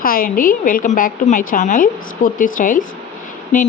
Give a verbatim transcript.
Hi అండి, welcome back to my channel స్ఫూర్తి styles. నేను